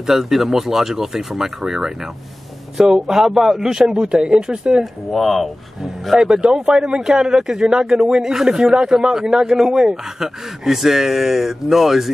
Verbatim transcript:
That would be the most logical thing for my career right now. So how about Lucien Bute? Interested? Wow. Hey, but don't fight him in Canada because you're not going to win. Even if you knock him out, you're not going to win. Dice, no,